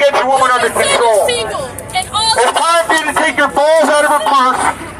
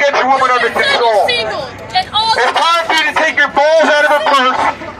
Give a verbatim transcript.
against women under control. It's time for you to take your balls out of a purse